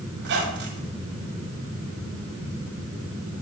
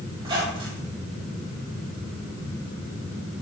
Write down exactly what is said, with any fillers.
(no speech)